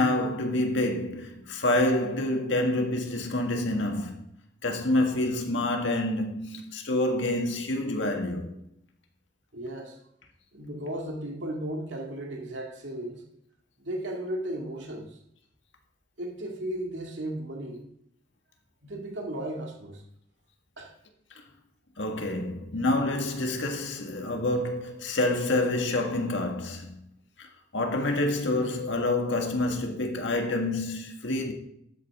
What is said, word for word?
have to be big. five to ten rupees discount is enough. Customer feels smart and store gains huge value. Yes, because the people don't calculate exact savings, they calculate the emotions. If they feel they saved money, they become loyal customers. Okay, now let's discuss about self-service shopping carts. Automated stores allow customers to pick items, free